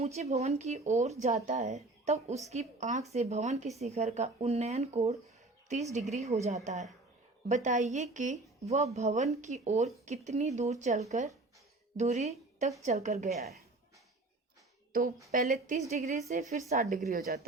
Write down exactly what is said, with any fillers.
ऊंचे भवन की ओर जाता है तब उसकी आंख से भवन के शिखर का उन्नयन कोण तीस डिग्री हो जाता है। बताइए कि वह भवन की ओर कितनी दूर चलकर दूरी तक चलकर गया है। तो पहले तीस डिग्री से फिर साठ डिग्री हो जाता है।